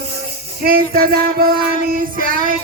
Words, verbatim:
हे सदा भवानी श्याय